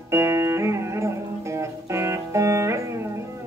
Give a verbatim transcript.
(no speech)